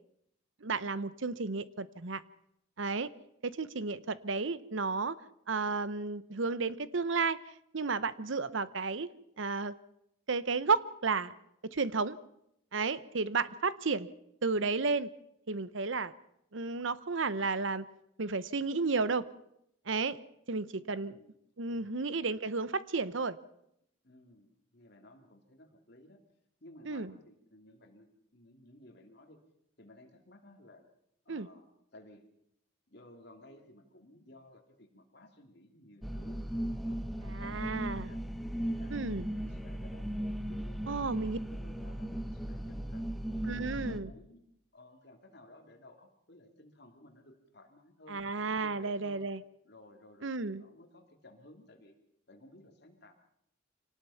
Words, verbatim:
Bạn làm một chương trình nghệ thuật chẳng hạn. Ấy, cái chương trình nghệ thuật đấy nó, ờm, hướng đến cái tương lai, nhưng mà bạn dựa vào cái, ờ, cái cái gốc là cái truyền thống. Ấy, thì bạn phát triển từ đấy lên thì mình thấy là, ừm, nó không hẳn là là mình phải suy nghĩ nhiều đâu. Ấy, thì mình chỉ cần, ừm, nghĩ đến cái hướng phát triển thôi. Ừm, nghe bạn nói mình cũng thấy rất hợp lý đó. Nhưng mà ngoài Ừm, những việc những bạn những những gì bạn nói đi, thì mình đang thắc mắc á là, ừm, ờ, tại vì giờ gần đây á thì mình cũng do là cái việc mà quá suy nghĩ nhiều thứ á, thì có những lúc á à, mình cũng nghĩ là ừm, mình sẽ ờ, mình hiểu. mình sẽ cần là Ừm, ngủ, ờ, làm cách nào đó để đầu óc với lại tinh thần của mình nó được thoải mái hơn, à, vui vẻ đây, đây, hơn, đây. rồi rồi rồi từ Ừm, đó mới có cái cảm hứng. Tại vì bạn cũng biết là sáng tạo